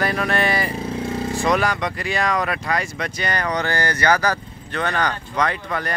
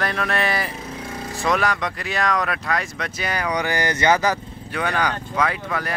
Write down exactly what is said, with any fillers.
इन्होंने सोलह बकरियां और अट्ठाईस बच्चे हैं और ज़्यादा जो है ना वाइट वाले हैं।